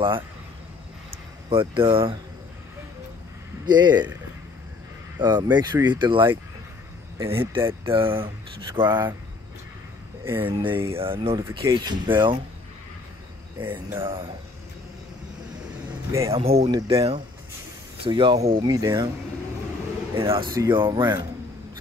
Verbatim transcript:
a lot. But uh, yeah, uh, make sure you hit the like and hit that uh, subscribe and the uh, notification bell. And uh, yeah, I'm holding it down, so y'all hold me down, and I'll see y'all around.